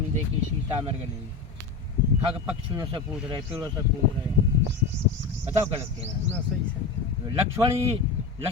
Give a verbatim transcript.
देखी सीता मर गई, खग पक्षियों से पूछ रहे, पेड़ों से पूछ रहे, बताओ गलत कह रहा है। लक्ष्मण